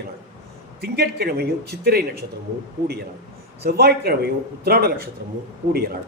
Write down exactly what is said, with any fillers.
நாள். திங்கட்கிழமையும் சித்திரை நட்சத்திரமும் கூடிய நாள். செவ்வாய்க்கிழமையும் உத்திராட நட்சத்திரமும் கூடிய நாள்.